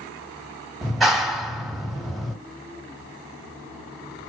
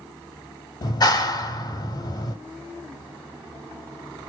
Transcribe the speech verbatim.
(no speech)